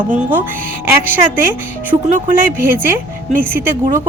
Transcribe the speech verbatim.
লবঙ্গ একসাথে শুকনো খোলায় ভেজে মিক্সিতে গুঁড়ো